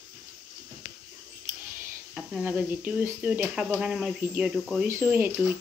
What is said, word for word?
আপোনালোকে যিটো বস্তু দেখাবৰ কাৰণে মই ভিডিঅ'টো কৰিছোঁ সেইটো